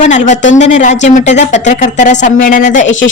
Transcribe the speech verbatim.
ನಲವತ್ತೊಂದನೇ ರಾಜ್ಯ ಮಟ್ಟದ ಪತ್ರಕರ್ತರ ಸಮ್ಮೇಳನದ ಯಶಸ್ವಿ